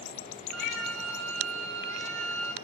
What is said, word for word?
(no speech)